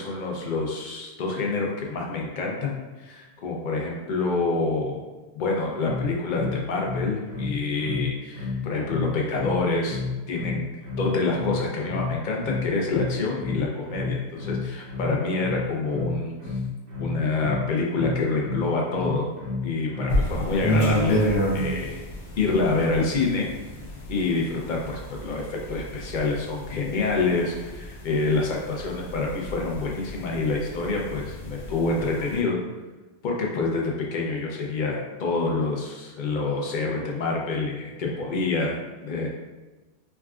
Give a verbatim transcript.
son los, los dos géneros que más me encantan, como por ejemplo, bueno, las películas de Marvel y por ejemplo Los Vengadores tienen dos de las cosas que a mí más me encantan, que es la acción y la comedia. Entonces para mí era como un, una película que lo engloba todo y para mí fue muy agradable eh, irla a ver al cine y disfrutar, pues, pues los efectos especiales son geniales, eh, las actuaciones para mí fueron buenísimas y la historia pues me tuvo entretenido porque pues desde pequeño yo seguía todos los, los héroes de Marvel que podía, eh,